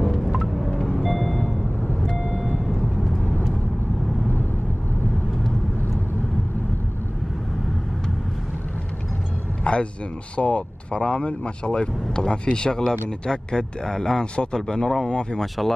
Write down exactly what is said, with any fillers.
حزم صوت فرامل ما شاء الله. طبعا في شغلة بنتأكد الآن صوت البانوراما ما في ما شاء الله